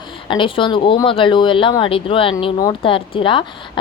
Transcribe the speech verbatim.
And ಎಷ್ಟೊಂದು ಹೋಮಗಳು ಎಲ್ಲ ಮಾಡಿದರು ಆ್ಯಂಡ್ ನೀವು ನೋಡ್ತಾ ಇರ್ತೀರಾ.